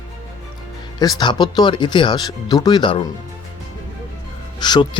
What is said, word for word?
এর স্থাপত্য আর ইতিহাস দুটোই দারুণ। সত্যি